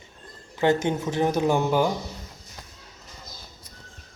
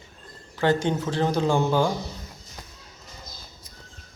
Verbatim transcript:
প্রায় তিন ফুটের মতো লম্বা।